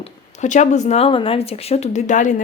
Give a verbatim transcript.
хоча б знала, навіть якщо туди далі не